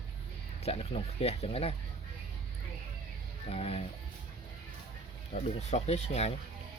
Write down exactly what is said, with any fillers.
chạy nó không kia chẳng cái này à đừng sọt hết ngay